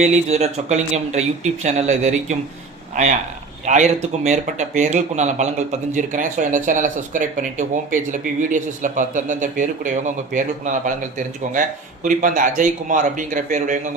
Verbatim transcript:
வேலி ஜோதிடர் சொக்கலிங்கம் என்ற யூடியூப் சேனலில் இது வரைக்கும் ஆயிரத்துக்கும் மேற்பட்ட பேர்களுக்கு நான் பலங்கள் பதிஞ்சிருக்கிறேன். ஸோ இந்த சேனலை சப்ஸ்கிரைப் பண்ணிவிட்டு ஹோம் பேஜில் போய் வீடியோஸில் பார்த்து அந்தந்த பேருக்குடையவங்க உங்கள் பேருக்குண்டான பலங்கள் தெரிஞ்சுக்கோங்க. குறிப்பாக அந்த அஜய்குமார் அப்படிங்கிற பேருடையவங்க